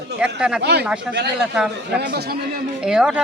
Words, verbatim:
একটা না তিন মাস লেখা এই